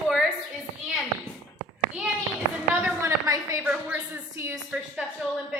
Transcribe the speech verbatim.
horse is Annie. Annie is another one of my favorite horses to use for Special Olympics.